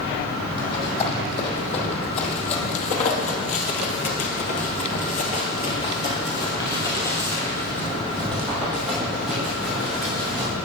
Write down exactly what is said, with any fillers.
(no speech)